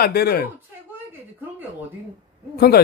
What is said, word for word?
안 되는. 최고의 게 그런 게 어디? 그러니까